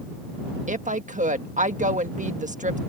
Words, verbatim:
If I could, I'd go and feed the strip